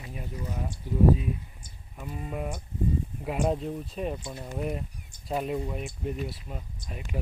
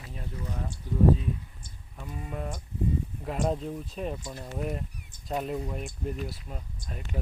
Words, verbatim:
અહીંયા જો આ બધું હજી આમ ગારા જેવું છે, પણ હવે ચાલે એવું એક બે દિવસમાં આ એકલા